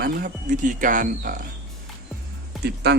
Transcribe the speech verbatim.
นะครับวิธีการติดตั้ง